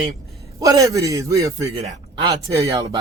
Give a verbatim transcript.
Whatever it is, we'll figure it out. I'll tell y'all about it.